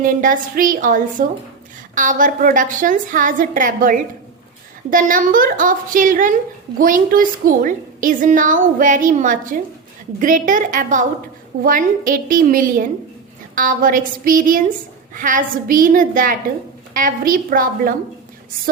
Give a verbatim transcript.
In industry also, our productions has trebled. The number of children going to school is now very much greater, about one hundred eighty million. Our experience has been that every problem